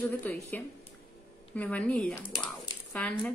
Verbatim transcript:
δεν το είχε. Με βανίλια. Wow. Θα είναι